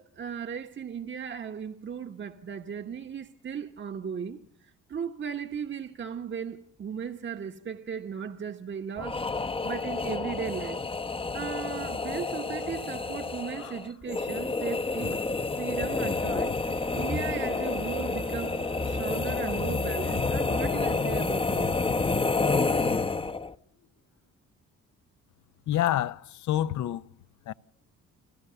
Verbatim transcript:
uh, rights in India have improved, but the journey is still ongoing. True quality will come when women are respected not just by laws but in everyday life. Uh, when society supports women's education, safety, freedom, and choice, India as a whole becomes stronger and more balanced. And what do you say about this? Yeah, so true.